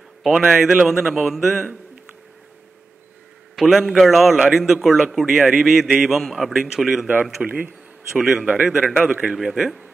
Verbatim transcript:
போன இதில் வந்து நம்ம வந்து புலன்களால் அறிந்து கொள்ளக்கூடிய அறிவே தெய்வம் அப்படின்னு சொல்லியிருந்தாருன்னு சொல்லி சொல்லியிருந்தாரு. இது ரெண்டாவது கேள்வி. அது